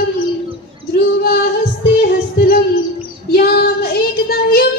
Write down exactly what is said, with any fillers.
ध्रुवा हस्ते हस्तलं याम एकदा